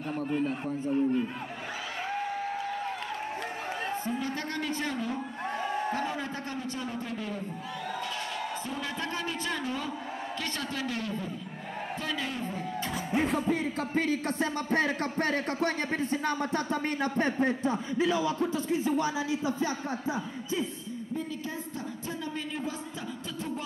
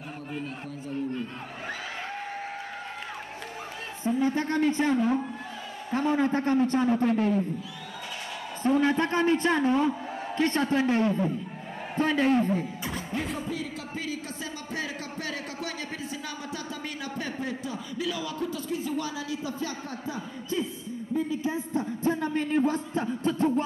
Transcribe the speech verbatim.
kama vile kwanza wewe. Si unataka michano? Kama unataka michano twende hivi. Si unataka michano? Kisha twende hivi. Twende hivi. Hizo pirika pirika sema pereka pereka kwenye biti sina matata mina pepeta. Nilo wakuta skizi wana nitafyakata. Chis mini gangster tena mini rasta.